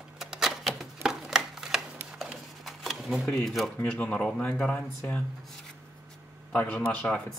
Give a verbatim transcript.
Внутри идет международная гарантия. Также наши официальные